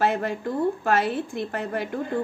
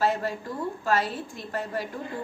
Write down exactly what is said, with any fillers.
pi by two, pi, three pi by two, two